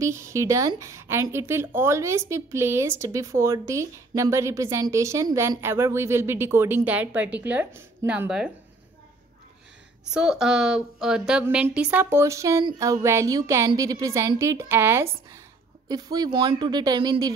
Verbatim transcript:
be hidden and it will always be placed before the number representation whenever we will be decoding that particular number. So uh, uh, the mantissa portion uh, value can be represented as, if we want to determine the